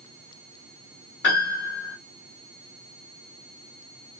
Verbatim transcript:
(no speech)